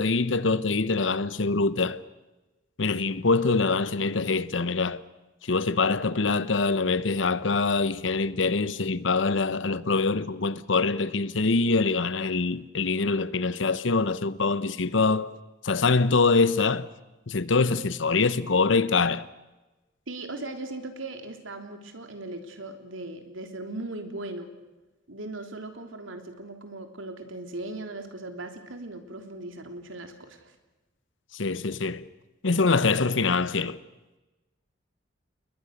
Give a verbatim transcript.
Todita, toda esta guita, la ganancia bruta, menos impuestos, la ganancia neta es esta, mira. Si vos separas esta plata, la metes acá y genera intereses y pagas la- a los proveedores con cuentas corrientes a quince días, le ganas el, el dinero de la financiación, haces un pago anticipado. O sea, saben toda esa, o sea, toda esa asesoría se cobra y cara. Sí, o sea, yo siento que está mucho en el hecho de, de ser muy bueno, de no solo conformarse como, como con lo que te enseñan o las cosas básicas, sino profundizar mucho en las cosas. Sí, sí, sí. Es un asesor financiero.